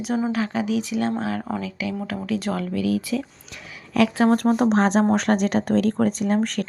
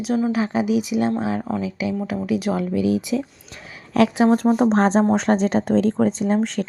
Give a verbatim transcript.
জন্য ঢাকা দিয়েছিলাম আর অনেকটাই মোটামুটি জল বেরিয়েছে। এক চামচ মতো ভাজা মশলা যেটা তৈরি করেছিলাম সেটা